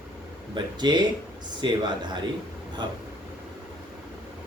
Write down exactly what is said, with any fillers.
बच्चे सेवाधारी भव।